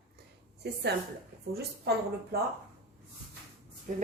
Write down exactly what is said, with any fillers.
C'est simple, il faut juste prendre le plat.